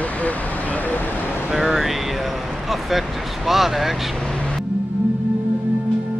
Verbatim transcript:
Very uh, effective spot, actually.